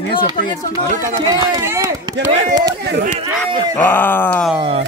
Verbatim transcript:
Ah.